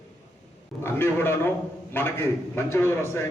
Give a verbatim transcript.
అన్నీ కూడాను మనకి మంచి రోజులు వస్తాయి.